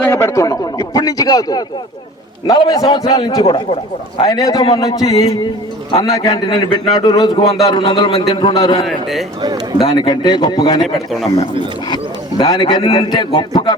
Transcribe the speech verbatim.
పెడుతున్నాం. ఇప్పటి నుంచి కాదు, నలభై సంవత్సరాల నుంచి కూడా. ఆయన ఏదో మొన్న వచ్చి అన్నా క్యాంటీన్ అని పెట్టినాడు, రోజుకు వంద రెండు వందల మంది తింటున్నారు అని అంటే దానికంటే గొప్పగానే పెడుతున్నాం మేము. దానికంటే గొప్పగా